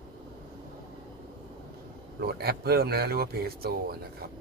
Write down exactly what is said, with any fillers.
โหลดแอปเพิ่มนะหรือว่า Play Store นะครับ